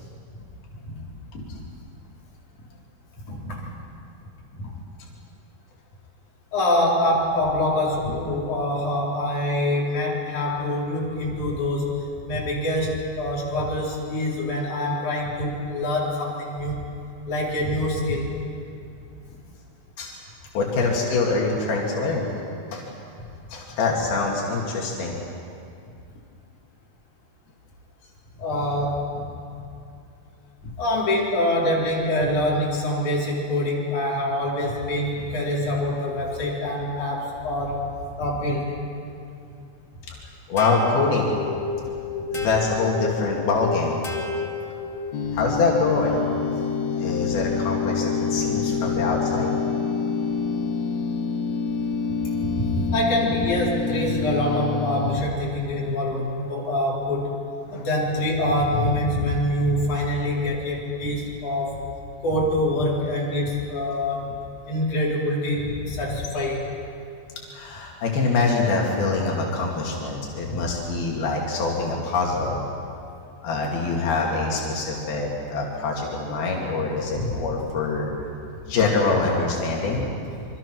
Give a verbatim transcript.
Uh, uh, uh, bloggers who uh, I might have to look into those. My biggest uh, struggles is when I am trying to learn something new, like a new skill. What kind of skill are you trying to learn? That sounds interesting. Uh, I'm been uh, dabbling uh, learning some basic coding. I have always been curious about the website and apps are uh, built. While coding, that's a whole different ballgame. How's that going? Is it as complex as it seems from the outside? I can be yes, three is a lot of uh, pressure thinking involved. Uh, put then three are moments when you finally get a piece of code to work and it's uh, incredibly satisfying. I can imagine that feeling of accomplishment. It must be like solving a puzzle. Uh, do you have a specific uh, project in mind, or is it more for general understanding?